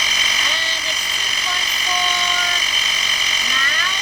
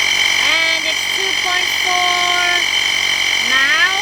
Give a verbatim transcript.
and it's two point four now.